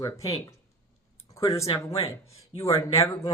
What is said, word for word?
Where pink, quitters never win. You are never going